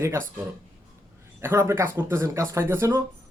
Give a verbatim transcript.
এই কাজ করো। এখন আপনি কাজ করতেছেন, কাজ পাইতেছেনও,